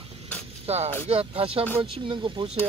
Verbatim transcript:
자, 이거 다시 한번 씹는 거 보세요.